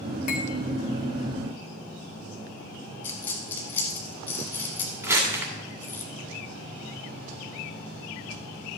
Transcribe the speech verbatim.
(no speech)